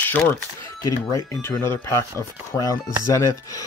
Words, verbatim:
shorts. Getting right into another pack of Crown Zenith.